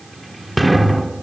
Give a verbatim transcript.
(no speech)